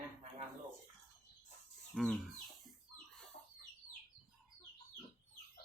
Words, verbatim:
งานโลกอืม